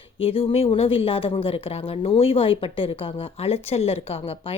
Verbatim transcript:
எதுவுமே உணவு இல்லாதவங்க இருக்கிறாங்க, நோய்வாய்ப்பட்டு இருக்காங்க, அலைச்சலில் இருக்காங்க, பய